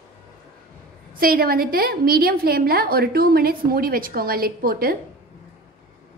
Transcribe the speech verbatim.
So இதை வந்துட்டு medium ஃப்ளேமில் ஒரு டூ மினிட்ஸ் மூடி வச்சுக்கோங்க லிட் போட்டு.